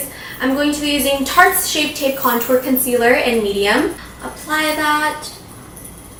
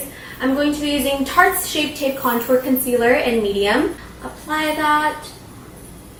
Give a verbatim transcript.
I'm going to be using Tarte's Shape Tape Contour Concealer in medium. Apply that